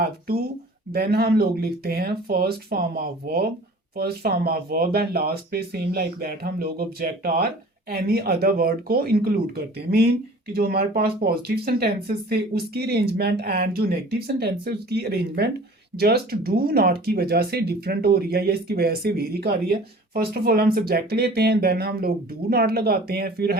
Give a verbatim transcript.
To, then हम लोग लिखते हैं first form of verb, first form of verb and last पे सेम लाइक दैट हम लोग ऑब्जेक्ट और एनी अदर वर्ड को इंक्लूड करते हैं। मीन कि जो हमारे पास पॉजिटिव सेंटेंसेस थे उसकी अरेंजमेंट एंड जो नेगेटिव सेंटेंसेस उसकी अरेंजमेंट जस्ट डू नॉट की वजह से डिफरेंट हो रही है या इसकी वजह से वेरी कर रही है। फर्स्ट ऑफ ऑल हम सब्जेक्ट लेते हैं, देन हम लोग डू नॉट लगाते हैं, फिर